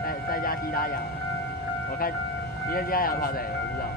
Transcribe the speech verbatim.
在在家踢他牙，我看今天踢他牙趴在，我不知道。